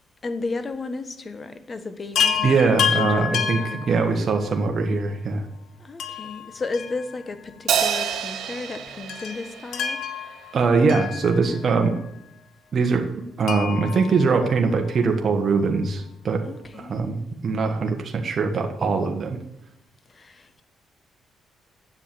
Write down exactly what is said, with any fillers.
And the other one is too, right? As a baby. Yeah, uh, I think, yeah, we saw some over here. Yeah. Okay, so is this like a particular painter that paints in this style? Uh, yeah, so this, um, these are, um, I think these are all painted by Peter Paul Rubens, but Okay. um, I'm not one hundred percent sure about all of them.